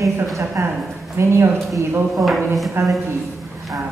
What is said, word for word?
In the case of Japan, many of the local municipalities